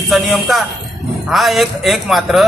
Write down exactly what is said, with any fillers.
नियम का हा एक एक मात्र